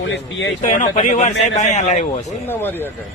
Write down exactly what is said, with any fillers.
Police PI તો એનો પરિવાર સાહેબ અહીંયા લાવ્યો છે.